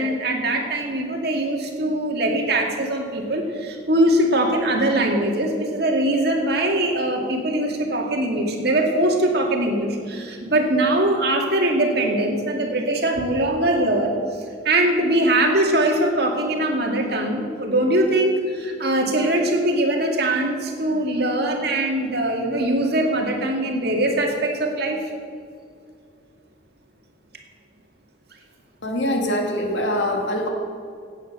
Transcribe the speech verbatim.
And at that time, you know, they used to levy taxes on people who used to talk in other languages, which is the reason why uh, people used to talk in English. They were forced to talk in English. But now, after independence, when the British are no longer here, and we have the choice of talking in our mother tongue, don't you think uh, children should be given a chance to learn and uh, you know use their mother tongue in various aspects of life? Uh, yeah, exactly. Uh, a lot